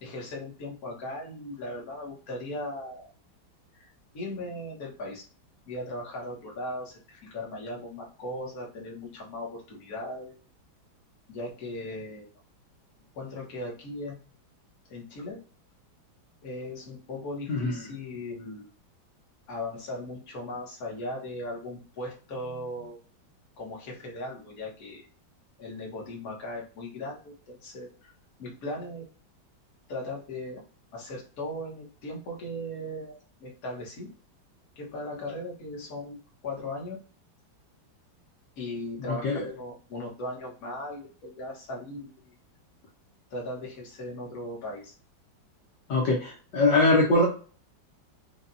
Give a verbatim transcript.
ejercer un tiempo acá y la verdad me gustaría irme del país, ir a trabajar a otro lado, certificarme allá con más cosas, tener muchas más oportunidades, ya que encuentro que aquí en, en Chile es un poco difícil avanzar mucho más allá de algún puesto como jefe de algo, ya que el nepotismo acá es muy grande. Entonces mi plan es tratar de hacer todo en el tiempo que me establecí, que es para la carrera, que son cuatro años, y trabajar okay. unos, unos dos años más y después ya salir y tratar de ejercer en otro país. Ok, uh, recuerdo